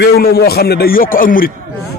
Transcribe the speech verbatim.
réew na moo xam ne day yokk ak murit